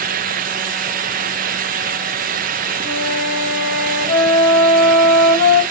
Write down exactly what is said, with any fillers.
(no speech)